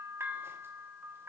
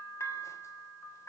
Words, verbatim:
(no speech)